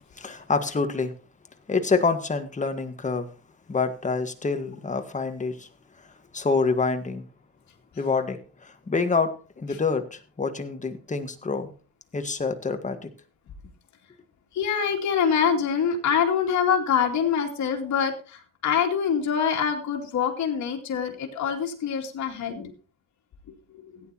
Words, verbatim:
Absolutely. It's a constant learning curve, but I still uh, find it so rewinding, rewarding. Being out in the dirt, watching the things grow, it's uh, therapeutic. Yeah, I can imagine. I don't have a garden myself, but I do enjoy a good walk in nature. It always clears my head.